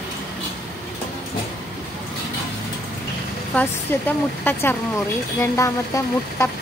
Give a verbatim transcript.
ഫസ്റ്റത്തെ മുട്ട ചർമുറി, രണ്ടാമത്തെ മുട്ട